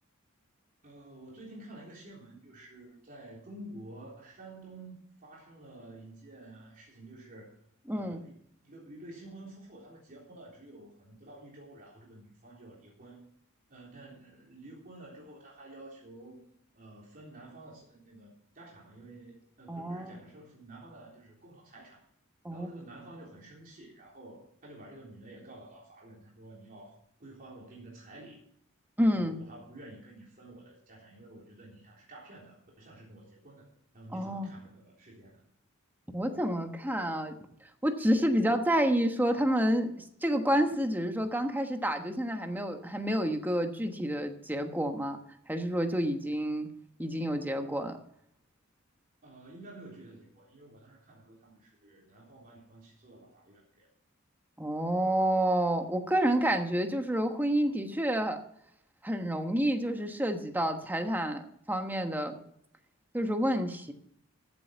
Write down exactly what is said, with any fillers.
呃，我最近看了一个新闻，就是在中国山东发生了一件事情，就是呃嗯，一一个一对新婚夫妇，他们结婚了只有可能不到一周，然后这个女方就要离婚，呃，但呃离婚了之后，他还要求呃分男方的那个家产嘛，因为呃不是不是家哦产，是分男方的就是共同财产，然后这个哦男方就很生气，然后他就把这个女的也告到了法院，他说你要归还我给你的彩礼。然后我嗯，还不愿意跟你分我的家产，因为我觉得你像是诈骗的，不像是跟我结婚的。然后你怎么看哦，这个事件呢？我怎么看啊？我只是比较在意说他们这个官司，只是说刚开始打，就现在还没有还没有一个具体的结果吗？还是说就已经已经有结果了？呃，应该没有具体的结果，因为我当时看的时候，他们是男方把女方起诉到了法院，这样。哦，我个人感觉就是婚姻的确很容易就是涉及到财产方面的就是问题。